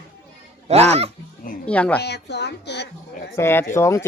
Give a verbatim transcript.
งานอีหยังล่ะแปดสองเจ็ดแปดสองเจ็ด